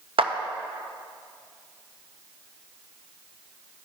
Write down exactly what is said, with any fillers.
(no speech)